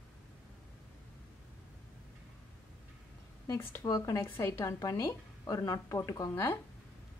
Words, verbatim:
Next ஒர்க்கை next side turn பண்ணி ஒரு நாட் போட்டுக்கோங்க.